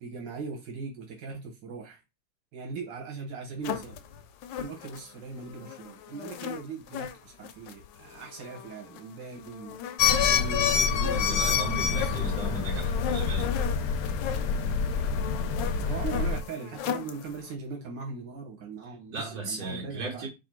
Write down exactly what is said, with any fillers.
بجماعيه وفريق وتكاتف وروح. يعني دي على عشان على سبيل المثال المكتب الصغير من برشلونه، الملك ريال مدريد مش عارفين احسن لاعب في العالم، امبابي فعلا. حتى لما كان باريس سان جيرمان كان معاهم نيمار وكان معاهم لا بس كلاكتيف